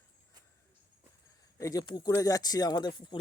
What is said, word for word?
এই যে পুকুরে যাচ্ছি, আমাদের পুকুরে